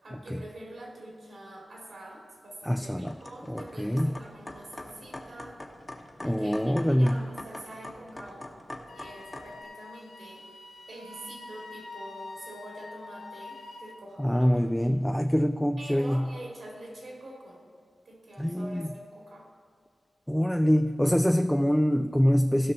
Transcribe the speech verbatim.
Ok. Aunque prefiero la trucha asada, es bastante Asada. rico. Ok. También está también una salsita. Y que en Órale. realidad una salsa de cocao es prácticamente el guisito tipo cebolla, tomate del Ah, muy cocao. bien. Ay, qué rico se Pero oye. le echas leche de coco, te queda el Ay, saborcito de cacao. órale. O sea, se hace como un, como una especie